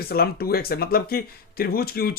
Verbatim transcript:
सलम to x है, मतलब कि त्रिभुज की